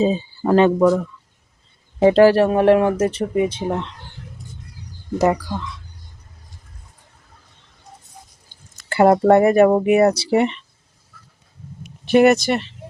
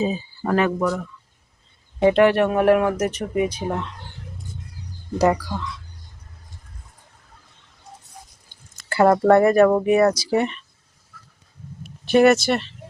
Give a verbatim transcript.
অনেক বড়, এটাও জঙ্গলের মধ্যে ছুপিয়েছিল। দেখো, খারাপ লাগে, যাবো গিয়ে আজকে। ঠিক আছে।